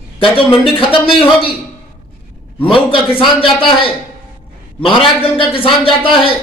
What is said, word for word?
क्या तो मंडी खत्म नहीं होगी? मऊ का किसान जाता है, महाराजगंज का किसान जाता है,